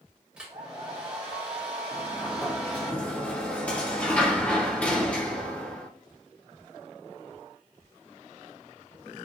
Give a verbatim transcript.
(no speech)